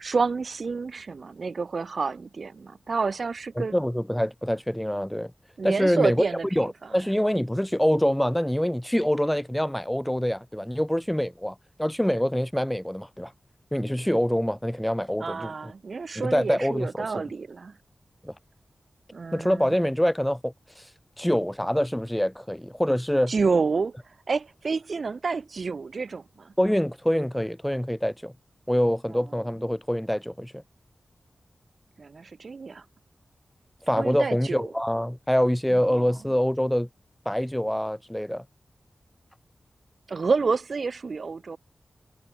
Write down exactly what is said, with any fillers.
双星是吗？那个会好一点吗？它好像是个这我就不太不太确定了。对，但连是美国也锁店的会有，但地方。是因为你不是去欧洲嘛，那你因为你去欧洲，那你肯定要买欧洲的呀，对吧？你又不是去美国，要去美国肯定去买美国的嘛，对吧？因为你是去欧洲嘛，那你肯定要买欧洲，就啊，你这说的也你就带带欧是有道洲的首饰嘛，理了。对吧？那除了保健嗯，品之外，可能红酒啥的，是不是也可以？或者是酒，哎，飞机能带酒这种吗？托运，托运可以，托运可以带酒。我有很多朋友，他们都会托运带酒回去。原来是这样，法托运带国的红酒酒。啊，还有一些俄罗斯、哦，欧洲的白酒啊之类的。俄罗斯也属于欧洲。